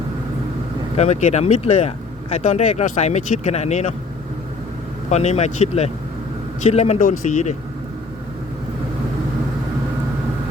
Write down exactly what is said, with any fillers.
ก็มาเกตมิดเลยอ่ะไอตอนแรกเราใส่ไม่ชิดขนาดนี้เนาะตอนนี้มาชิดเลยชิดแล้วมันโดนสีดิ